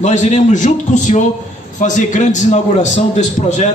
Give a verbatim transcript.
Nós iremos, junto com o senhor, fazer grandes inauguração desse projeto.